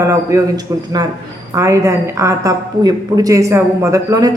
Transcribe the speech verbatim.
అలా ఉపయోగించుకుంటున్నారు ఆయుధాన్ని. ఆ తప్పు ఎప్పుడు చేశావు? మొదట్లోనే